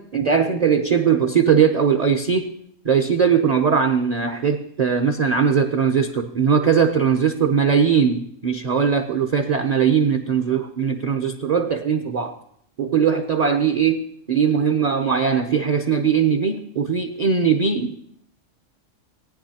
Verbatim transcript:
انت عارف انت التشيب البسيطه ديت او الاي سي، الاي سي ده بيكون عباره عن حاجات مثلا عامله زي الترانزستور، ان هو كذا ترانزستور، ملايين، مش هقول لك الوفات، لا ملايين من من الترانزستورات داخلين في بعض، وكل واحد طبعا ليه ايه؟ ليه مهمه معينه. في حاجه اسمها بي ان بي وفي ان بي